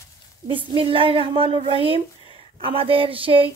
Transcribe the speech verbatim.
বিসমিল্লাহির রহমানির রহিম। আমাদের সেই